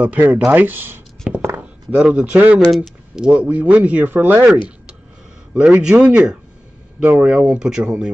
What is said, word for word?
a pair of dice. That'll determine what we win here for Larry. Larry Junior Don't worry, I won't put your whole name